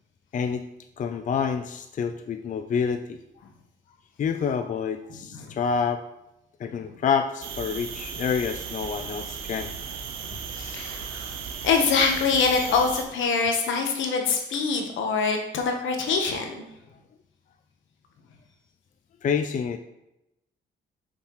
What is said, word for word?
and it combines stealth with mobility. You can avoid trap, I mean traps or reach areas no one else can. Exactly, and it also pairs nicely with speed or teleportation. Facing it